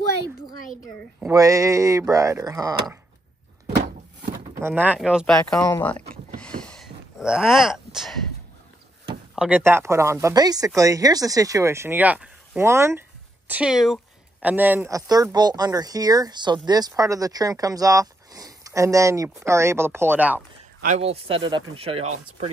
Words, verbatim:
Way brighter. Way brighter, huh? The night goes back on like that. I'll get that put on. But basically, here's the situation. You got one, two, and then a third bolt under here. So this part of the trim comes off, and then you are able to pull it out. I will set it up and show you all. It's pretty